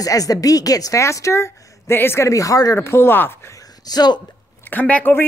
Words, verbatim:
As the beat gets faster, then it's going to be harder to pull off. So come back over here.